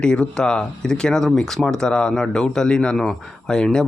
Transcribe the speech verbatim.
ಇರುತ್ತಾ, ಇದಕ್ಕೇನಾದರೂ ಮಿಕ್ಸ್ ಮಾಡ್ತಾರಾ ಅನ್ನೋ ಡೌಟಲ್ಲಿ ನಾನು ಆ ಎಣ್ಣೆ